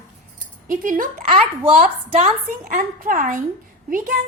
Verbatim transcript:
If we look at verbs dancing and crying, we can